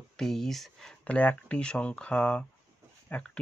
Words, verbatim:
তেইশ, তাহলে একটি সংখ্যা একটি